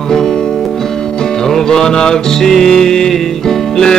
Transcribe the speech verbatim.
Tangvanak si